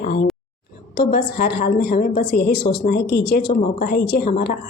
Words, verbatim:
आएंगे। तो बस हर हाल में हमें बस यही सोचना है कि ये जो मौका है ये हमारा